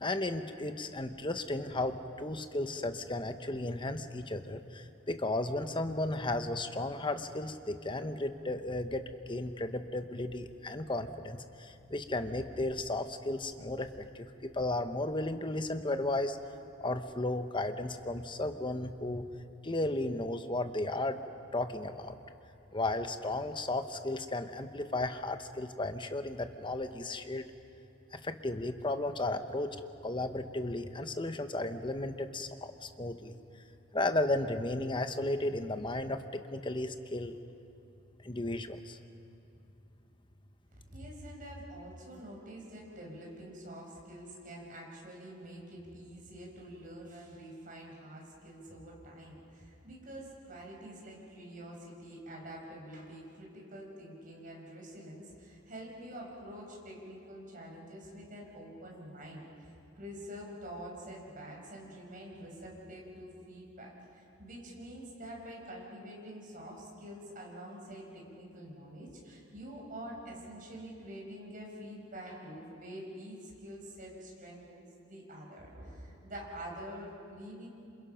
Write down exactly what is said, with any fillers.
And in- it's interesting how two skill sets can actually enhance each other because when someone has a strong hard skills, they can get, uh, get gain credibility and confidence, which can make their soft skills more effective. People are more willing to listen to advice or flow guidance from someone who clearly knows what they are talking about. While strong soft skills can amplify hard skills by ensuring that knowledge is shared effectively, problems are approached collaboratively, and solutions are implemented so- smoothly, rather than remaining isolated in the mind of technically skilled individuals. Yes, and I've also noticed that developing soft skills can actually make it easier to learn and refine hard skills over time because qualities like curiosity, adaptability, critical thinking, and resilience help you approach technical challenges with an open mind, preserve thoughts setbacks, and remain receptive to feedback, which means that by cultivating soft skills alongside technical knowledge, you are essentially creating a feedback loop where each skill set strengthens the other. The other leading